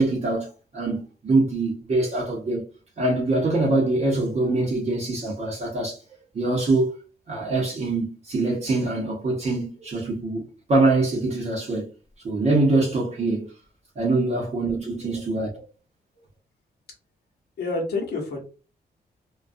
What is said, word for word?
it out and bring the best out of them. And we are talking about the helps of government agencies and parastatals. They also uh, helps in selecting and appointing such people, permanent secretaries as well. So let me just stop here. I know you have one or two things to add. Yeah, thank you for